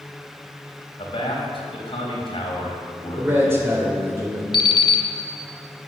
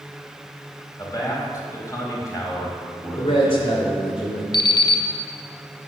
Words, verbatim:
Abaft the conning tower, the red sky.